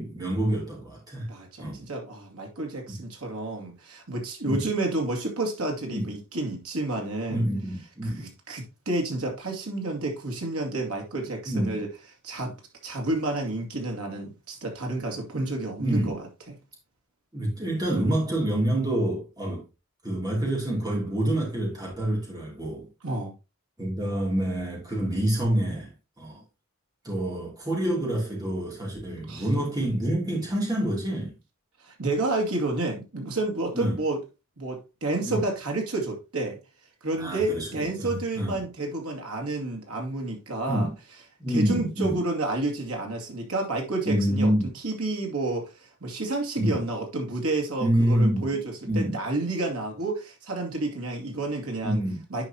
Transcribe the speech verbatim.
명곡이었던 것 같아. 맞아. 어. 진짜 아 마이클 잭슨처럼 뭐 지- 음. 요즘에도 뭐 슈퍼스타들이 뭐 있긴 있지만은 음. 그 음. 그때 진짜 팔십 년대, 구십 년대 마이클 음. 잭슨을 잡 잡을 만한 인기는 나는 진짜 다른 가수 본 적이 없는 것 음. 같아. 일단 음악적 역량도 어, 그 마이클 잭슨 거의 모든 악기를 다 다룰 줄 알고 어, 그다음에 그 미성에 어, 또 코리오그라피도 사실 문워킹 문워킹 창시한 거지. 내가 알기로는 무슨 뭐 어떤 응, 뭐 뭐 댄서가 응. 가르쳐 줬대. 아, 그런데 그럴 수도 있고. 댄서들만 응, 대부분 아는 안무니까 응, 응, 응, 대중적으로는 알려지지 않았으니까 마이클 잭슨이 어떤 응, 티비 뭐, 뭐 응, 시상식이었나 어떤 무대에서 그거를 응, 보여줬을 때 응, 난리가 나고 사람들이 그냥 이거는 그냥 응. 마이클